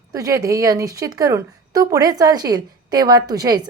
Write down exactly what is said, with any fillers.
तुझे ध्येय निश्चित करून तू पुढे चालशील तेव्हा तुझेच